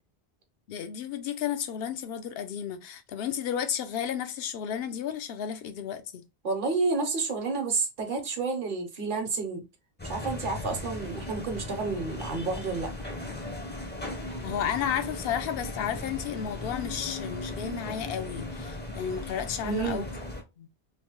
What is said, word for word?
دي دي دي كانت شغلانتي برضو القديمة. طب انتي دلوقتي شغالة نفس الشغلانة دي ولا شغالة في ايه دلوقتي؟ والله نفس الشغلانه، بس اتجهت شويه للفريلانسنج. مش عارفه انت عارفه اصلا ان احنا ممكن نشتغل عن بعد ولا لا؟ هو انا عارفة بصراحة، بس عارفة انتي الموضوع مش مش جاي معايا قوي، يعني ما قرأتش عنه امم قوي.